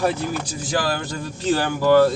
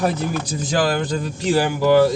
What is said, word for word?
Chodzi mi, czy wziąłem, że wypiłem, bo